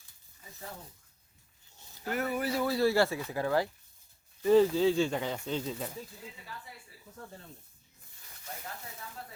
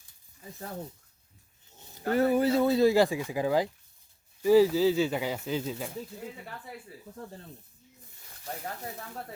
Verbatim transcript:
ওই ওই যে ওই যে ওই গাছে গেছে কারে ভাই এই যে এই যে জায়গায় আছে এই যে জায়গায় দেখি দেখি গাছ আইছে কোথাও দেন আমরা ভাই গাছ আইছে আম গাছ